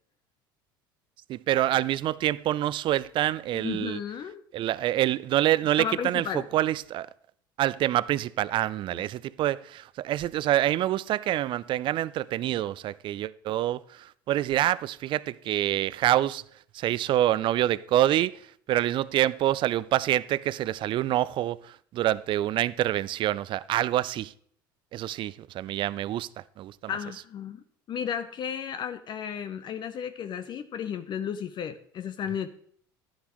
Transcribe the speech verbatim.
Sí, pero al mismo tiempo no sueltan el, Ujú. el, el- no le, no le Tema quitan el principal. foco al, hist- al tema principal. Ándale, ese tipo de, o sea, ese, o sea, a mí me gusta que me mantengan entretenido, o sea, que yo, yo puedo decir, ah, pues fíjate que House se hizo novio de Cody, pero al mismo tiempo salió un paciente que se le salió un ojo durante una intervención, o sea, algo así. Eso sí, o sea, me, ya me gusta, me gusta más Ajá. eso. Mira que al- em, hay una serie que es así, por ejemplo, es Lucifer. Esa está en Netflix.